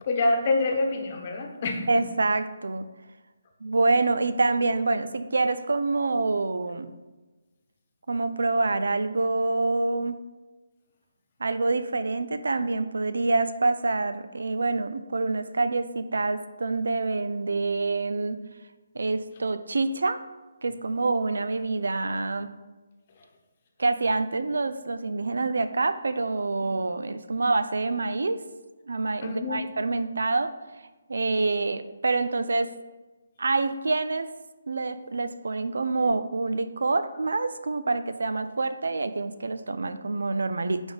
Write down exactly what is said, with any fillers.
Pues ya tendré mi opinión, ¿verdad? Exacto. Bueno, y también, bueno, si quieres como, como probar algo, algo diferente, también podrías pasar, eh, bueno, por unas callecitas donde venden esto, chicha, que es como una bebida que hacían antes los, los indígenas de acá, pero es como a base de maíz, a ma- de maíz Ujú. fermentado. Eh, pero entonces hay quienes le- les ponen como un licor más, como para que sea más fuerte, y hay quienes que los toman como normalito.